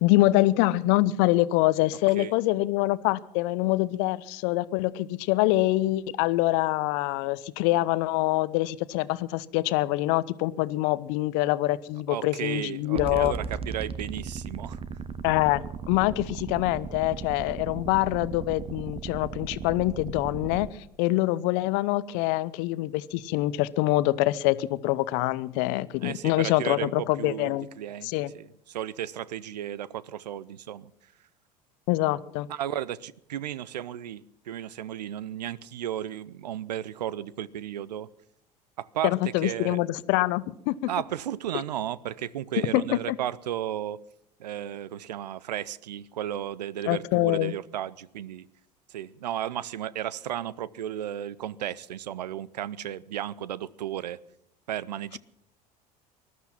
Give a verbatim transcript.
di modalità, no? Di fare le cose. Se okay. le cose venivano fatte ma in un modo diverso da quello che diceva lei, allora si creavano delle situazioni abbastanza spiacevoli, no? Tipo un po' di mobbing lavorativo, okay, preso in giro. Ok, allora capirai benissimo. Eh, ma anche fisicamente, eh, cioè era un bar dove mh, c'erano principalmente donne e loro volevano che anche io mi vestissi in un certo modo per essere tipo provocante, quindi eh sì, non mi sono trovata proprio bene. Clienti, sì. Sì. Solite strategie da quattro soldi, insomma. Esatto. Ah, guarda, più o meno siamo lì, più o meno siamo lì, non, neanche io ho un bel ricordo di quel periodo. A parte Ti hanno fatto che... vestire in modo strano? Ah, per fortuna no, perché comunque ero nel reparto... Eh, come si chiama? Freschi, quello de delle okay. verdure, degli ortaggi, quindi sì, no, al massimo era strano proprio il, il contesto, insomma, avevo un camice bianco da dottore per maneggiare